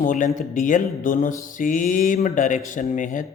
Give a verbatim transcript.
मोर length D L दोनों same direction में है